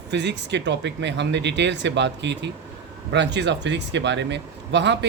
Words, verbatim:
Physics के topic में हमने डिटेल से बात की थी, ब्रांचेस ऑफ फ़िज़िक्स के बारे में। वहाँ पे